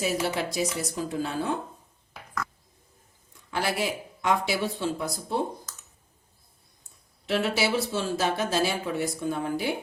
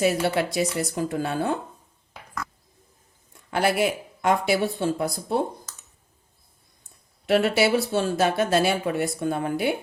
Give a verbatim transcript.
సైజులో కట్ చేసి వేసుకుంటున్నాను. అలాగే హాఫ్ టేబుల్ స్పూన్ పసుపు, రెండు టేబుల్ స్పూన్ దాకా ధనియాల పొడి వేసుకుందామండి.